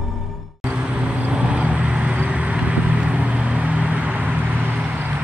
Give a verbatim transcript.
(no speech)